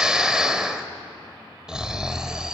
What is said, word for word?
(no speech)